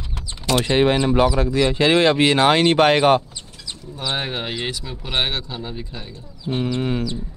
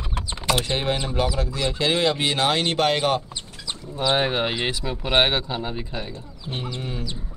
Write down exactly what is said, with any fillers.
और शहरी भाई ने ब्लॉक रख दिया। शहरी भाई अब ये ना ही नहीं पाएगा। आएगा ये, इसमें ऊपर आएगा, खाना भी खाएगा।